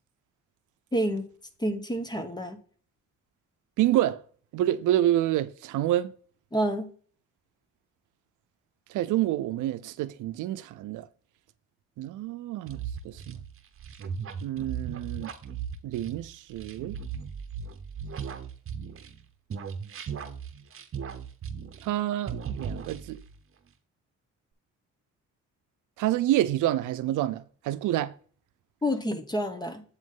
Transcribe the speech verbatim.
挺挺清长的。冰棍，不对，不对，不对，不对，常温。嗯，在中国我们也吃的挺经常的。那是个什么？嗯，零食。它两个字，它是液体状的还是什么状的？还是固态？固体状的。